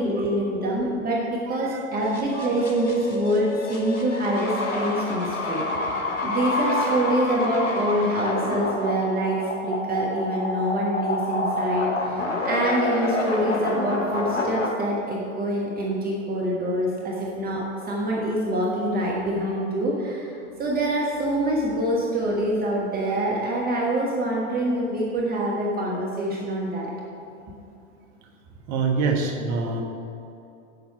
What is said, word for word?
dealing with them, but because every place in this world seems to hide a strange mystery. These are stories about old houses where lights flicker even no one lives inside, and even stories about footsteps that echo in empty corridors as if now someone is walking right behind you. So there are so much ghost stories out there, and I was wondering if we could have a conversation on that. Uh, yes, uh,